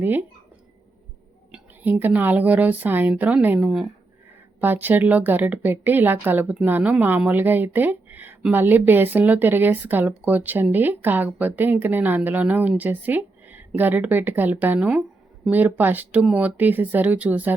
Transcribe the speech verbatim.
ఇంకా నాలుగో రోజు సాయంత్రం నేను పచ్చడిలో గరిటె పెట్టి ఇలా కలుపుతున్నాను. మామూలుగా అయితే మళ్ళీ బేసన్లో తిరిగేసి కలుపుకోవచ్చండి, కాకపోతే ఇంక నేను అందులోనే ఉంచేసి గరిటె పెట్టి కలిపాను. మీరు ఫస్ట్ మూత తీసేసరికి చూసారు